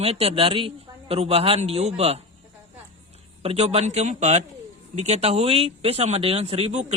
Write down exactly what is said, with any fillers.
meter dari perubahan diubah. Percobaan keempat, diketahui P sama dengan seribu